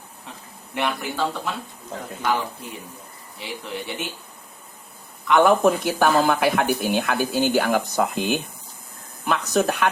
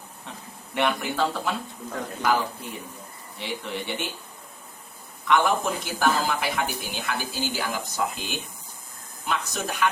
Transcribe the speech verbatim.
dengan perintah untuk mentalqin, yaitu ya. Jadi kalaupun kita memakai hadis ini, hadis ini dianggap sahih, maksud hadis